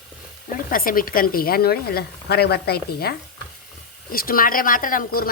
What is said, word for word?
ನೋಡಿ ಪಸೆ ಬಿಟ್ಕೊಂತೀಗ ನೋಡಿ ಎಲ್ಲ ಹೊರಗೆ ಬರ್ತೈತಿ. ಈಗ ಇಷ್ಟು ಮಾಡ್ರೆ ಮಾತ್ರ ನಮ್ಮ ಕೂರ್ಮ